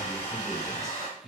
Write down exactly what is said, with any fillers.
Beautiful buildings.